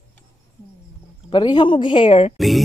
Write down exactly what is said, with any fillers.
Pareha mong hair.